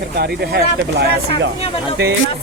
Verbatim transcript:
ਸਰਕਾਰੀ ਦੇ ਹੈਫ ਤੇ ਬੁਲਾਇਆ ਸੀਗਾ ਤੇ